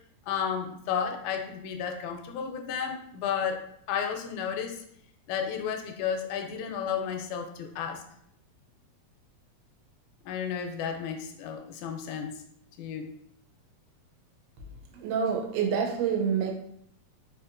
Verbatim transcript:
um, thought I could be that comfortable with them, but I also noticed that it was because I didn't allow myself to ask. I don't know if that makes uh, some sense to you. No, it definitely make